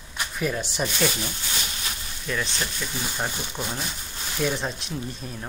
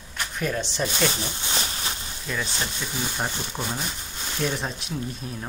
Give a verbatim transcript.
ፌረስ ሰልፌት ነው ፌረስ ሰልፌት የምታውቁት ከሆነ ፌረሳችን ይሄ ነው